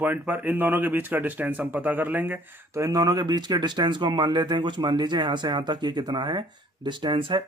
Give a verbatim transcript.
Point पर इन दोनों के बीच का डिस्टेंस हम पता कर लेंगे। तो इन दोनों के बीच के डिस्टेंस को हम मान लेते हैं कुछ, मान लीजिए यहाँ से यहाँ तक ये कितना है डिस्टेंस है